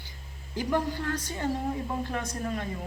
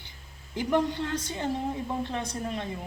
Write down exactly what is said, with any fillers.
Ibang klase ano, ibang klase na ngayon.